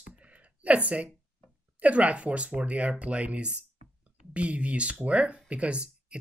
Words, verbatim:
Let's say the drag force for the airplane is B V square, because